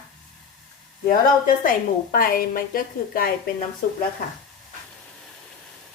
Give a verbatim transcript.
เดี๋ยวเราจะใส่หมูไปมันก็คือกลายเป็นน้ำซุปแล้วค่ะ